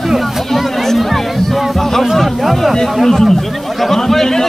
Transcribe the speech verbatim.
Kapatmayın beni.